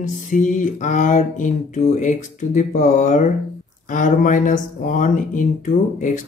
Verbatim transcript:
C R into x to the power r minus one into x